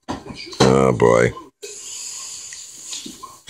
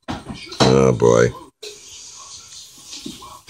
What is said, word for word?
Oh boy.